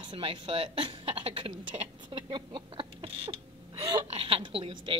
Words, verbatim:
in my foot. I couldn't dance anymore. I had to leave stage.